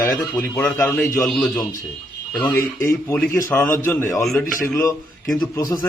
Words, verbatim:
জায়গাতে পলি পড়ার কারণে এই জলগুলো জমছে এবং এই এই পলিকে সরানোর জন্য অলরেডি সেগুলো কিন্তু প্রসেস